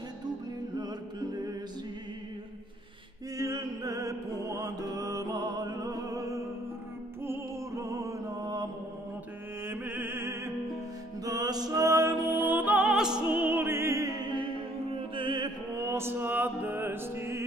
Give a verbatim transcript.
fait doubler leur plaisir. Il n'est point de malheur pour un amant aimé, de seul mot d'un sourire dépend sa destinée.